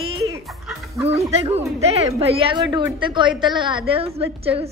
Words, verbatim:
घूमते घूमते भैया को ढूंढते कोई तो लगा दे उस बच्चे को।